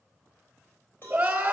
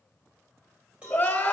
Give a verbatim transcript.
(no speech)